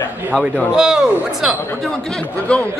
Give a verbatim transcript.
How we doing? Whoa, what's up? We're doing good. We're going good.